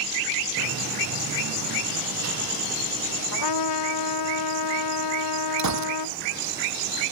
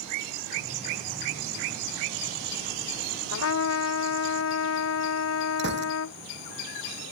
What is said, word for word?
(no speech)